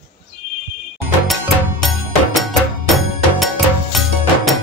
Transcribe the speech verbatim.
(no speech)